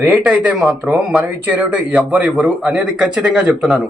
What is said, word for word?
Rate అయితే మాత్రం మనం ఇచ్చే రేటు ఎవ్వరు ఇవ్వరు అనేది ఖచ్చితంగా చెప్తున్నాను.